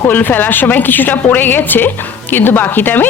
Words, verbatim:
খোল ফেলার সময় কিছুটা পড়ে গেছে, কিন্তু বাকিটা আমি